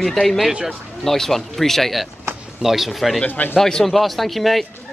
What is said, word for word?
Your day, mate. Cheers, nice one. Appreciate it. Nice one, Freddie. Nice one, boss. Thank you, mate.